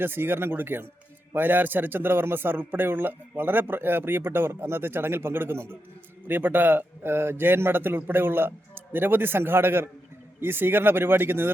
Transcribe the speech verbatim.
സ്വീകരണം കൊടുക്കുകയാണ്. വയലാർ ശരത്ചന്ദ്രവർമ്മ സാർ ഉൾപ്പെടെയുള്ള വളരെ പ്രിയപ്പെട്ടവർ അന്നത്തെ ചടങ്ങിൽ പങ്കെടുക്കുന്നുണ്ട്. പ്രിയപ്പെട്ട ജയൻ മഠത്തിൽ ഉൾപ്പെടെയുള്ള നിരവധി സംഘാടകർ ഈ സ്വീകരണ പരിപാടിക്ക് നേതൃത്വം